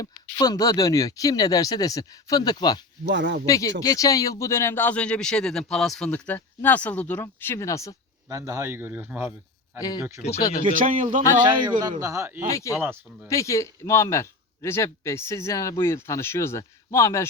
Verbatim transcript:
fındığı dönüyor. Kim ne derse desin. Fındık var. Var abi. Peki çok... geçen yıl bu dönemde az önce bir şey dedim Palas fındıkta. Nasıldı durum? Şimdi nasıl? Ben daha iyi görüyorum abi. Hani ee, geçen, yıldan, geçen yıldan daha geçen iyi yıldan görüyorum. Daha iyi peki, Palas fındığı. Peki Muammer, Recep Bey sizinle bu yıl tanışıyoruz da. Muammer